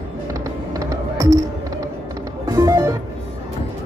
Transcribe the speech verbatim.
(no speech)